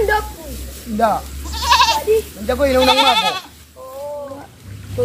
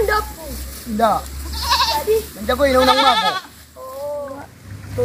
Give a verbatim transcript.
Hindi po. Hindi. Daddy? Nandiyan ko, inaunang mako.